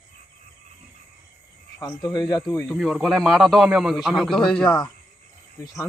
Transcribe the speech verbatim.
শান্ত হয়ে যা তুই। তুমি ওর গলায় মারা দাও, আমি আমাকে শান্ত হয়ে যা তুই।